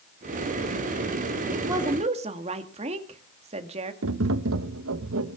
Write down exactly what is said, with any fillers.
It was a moose, all right, Frank, said Jerk.